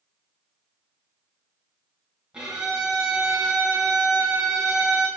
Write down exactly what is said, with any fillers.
(no speech)